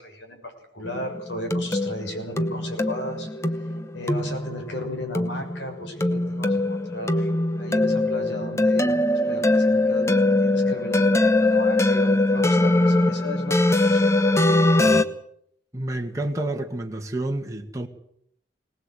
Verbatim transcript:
Región en particular, todavía con sus tradiciones muy conservadas. Eh, vas a tener que dormir en hamaca, posiblemente no vas a encontrar ahí en esa playa donde hospedarte, sino que tienes que dormir en, en la hamaca y donde te va a gustar. Pues, esa es una recomendación. Me encanta la recomendación y tomo